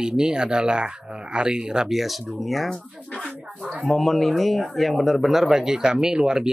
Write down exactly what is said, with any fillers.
Ini adalah Hari Rabies Sedunia. Momen ini yang benar-benar bagi kami luar biasa.